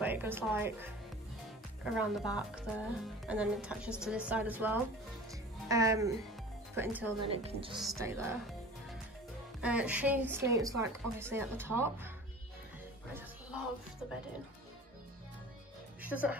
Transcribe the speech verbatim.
but it goes like around the back there and then attaches to this side as well. Um, but until then it can just stay there. Uh, she sleeps like obviously at the top. I just love the bedding. She doesn't